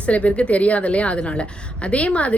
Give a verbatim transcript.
சில பேருக்கு தெரியாது இல்லையா, அதனால. அதே மாதிரி